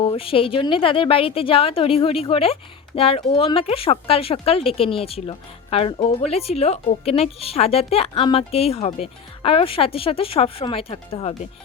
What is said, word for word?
সেই জন্যে তাদের বাড়িতে যাওয়া তড়িঘড়ি করে। আর ও আমাকে সকাল সকাল ডেকে নিয়েছিল, কারণ ও বলেছিল ওকে নাকি সাজাতে আমাকেই হবে আর ওর সাথে সাথে সব সময় থাকতে হবে।